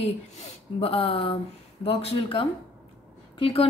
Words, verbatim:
uh, box will come. Click on